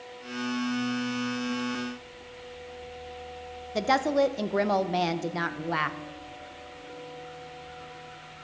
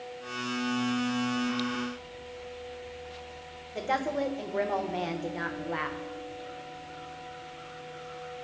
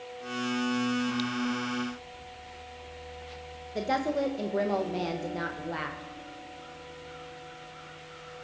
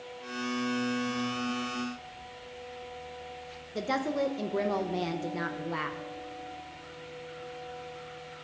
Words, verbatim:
The desolate and grim old man did not laugh.